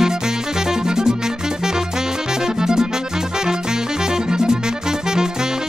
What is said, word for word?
(no speech)